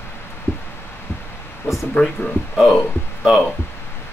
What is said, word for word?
What's the break room? Oh, oh.